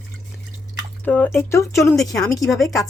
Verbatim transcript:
তো এই তো চলুন দেখি আমি কিভাবে কাঁচা